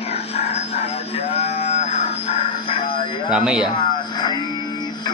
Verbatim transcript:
Ramai ya.